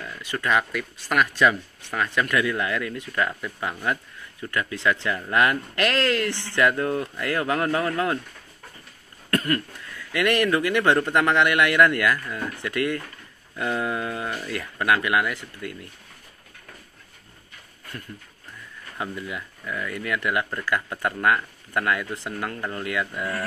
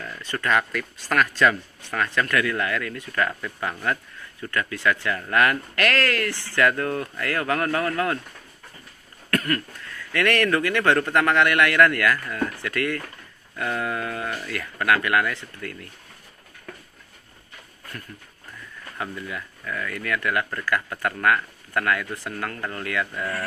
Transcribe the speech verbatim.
sudah aktif setengah jam, setengah jam dari lahir ini sudah aktif banget, sudah bisa jalan. Eh, jatuh. Ayo bangun, bangun, bangun. Ini induk ini baru pertama kali lahiran ya, uh, jadi uh, ya penampilannya seperti ini. Alhamdulillah, uh, ini adalah berkah peternak. Peternak itu senang kalau lihat uh,